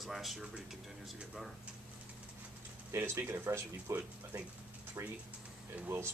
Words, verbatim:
last year, but he continues to get better. And speaking of freshmen, you put, I think, three in Will